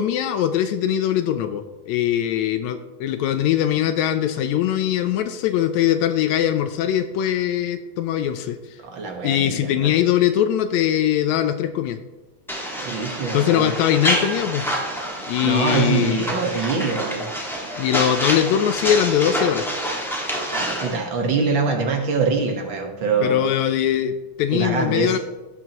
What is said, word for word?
Mía o tres si tenéis doble turno, po. Eh, no, cuando tenéis de mañana te dan desayuno y almuerzo, y cuando estáis de tarde llegáis a almorzar y después tomabais once. Oh, y si teníais doble turno te daban las tres comidas. Sí, entonces no gastabais nada en comida, pues. Y, no, y, y los doble turnos sí eran de doce horas. Puta, horrible la weá, además que horrible la weá. Pero, pero eh, tenías media hora.